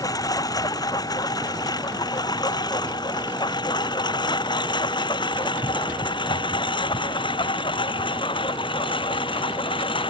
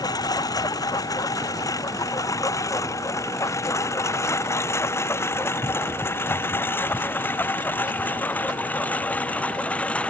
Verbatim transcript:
(no speech)